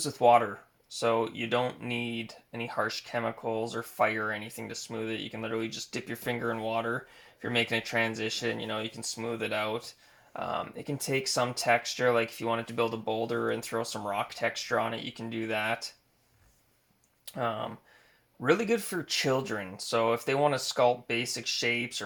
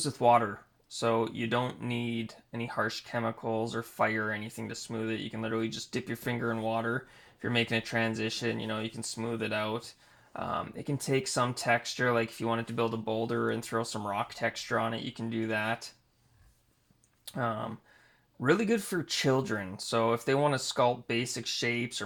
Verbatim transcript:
with water, so you don't need any harsh chemicals or fire or anything to smooth it. You can literally just dip your finger in water. If you're making a transition, you know, you can smooth it out. Um, it can take some texture, like if you wanted to build a boulder and throw some rock texture on it, you can do that. Um, really good for children. So if they want to sculpt basic shapes or